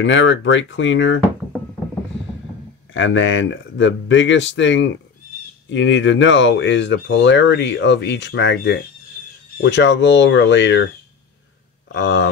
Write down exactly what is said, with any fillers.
generic brake cleaner. And then the biggest thing you need to know is the polarity of each magnet, which I'll go over later. Um,